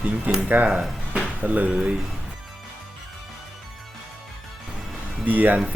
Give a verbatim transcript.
ทิ้งเกงก้าซะเลยเดียน